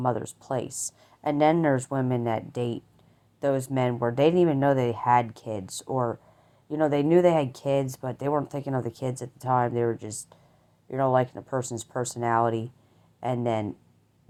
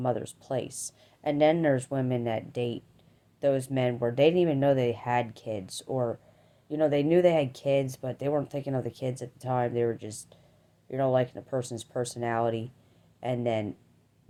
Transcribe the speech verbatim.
mother's place. And then there's women that date those men where they didn't even know they had kids, or, you know, they knew they had kids, but they weren't thinking of the kids at the time. They were just, you know, liking the person's personality. And then